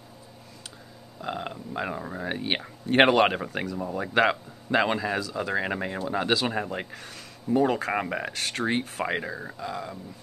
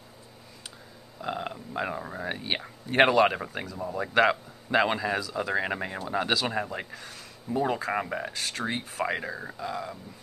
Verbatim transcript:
Um, I don't remember. Yeah, you had a lot of different things involved. Like that, that one has other anime and whatnot. This one had like Mortal Kombat, Street Fighter, um,